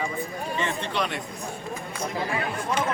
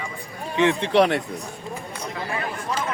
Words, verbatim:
তুই কখন আইছিস?